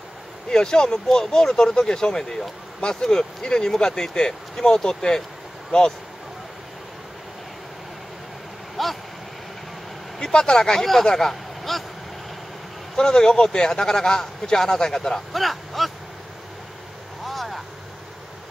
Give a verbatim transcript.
いいよ、正面、ボール取るときは正面でいいよ。まっすぐ犬に向かっていって、紐を取って、ロース。引っ張ったらあかん、引っ張ったらあかん。その時怒って、なかなか口離さへんかったら。